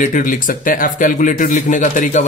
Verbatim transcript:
Calculated लिख सकते हैं। एफ कैलकुलेटेड लिखने का तरीका